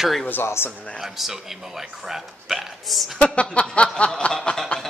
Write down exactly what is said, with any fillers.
Curry was awesome in that. I'm so emo I crap bats.